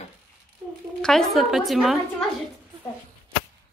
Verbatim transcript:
Qaysi Fatima?